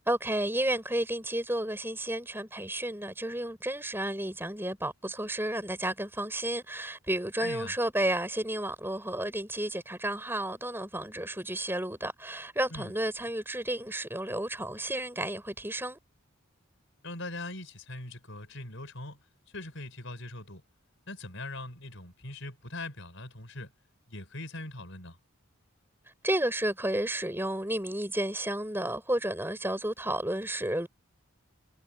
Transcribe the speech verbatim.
OK，医院可以定期做个信息安全培训的，就是用真实案例讲解保护措施，让大家更放心。比如专用对呀，设备啊、限定网络和定期检查账号，都能防止数据泄露的。让团嗯，队参与制定、使用流程，信任感也会提升。让大家一起参与这个制定流程，确实可以提高接受度。那怎么样让那种平时不太爱表达的同事也可以参与讨论呢？这个是可以使用匿名意见箱的，或者呢小组讨论时